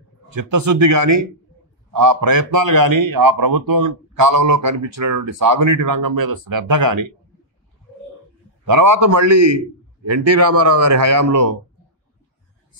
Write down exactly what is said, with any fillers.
చిత్తశుద్ధి కానీ ఆ ప్రయత్నాలు కానీ ఆ ప్రభుత్వం కాలంలో కనిపించినటువంటి సాగునీటి రంగం మీద శ్రద్ధ కానీ తర్వాత మళ్ళీ ఎన్టీ రామారావు గారి హయాంలో